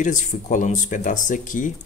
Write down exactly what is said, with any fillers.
e fui colando os pedaços aqui